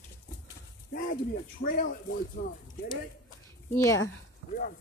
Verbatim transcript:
That could be a trail at one time. Get it? Yeah. We are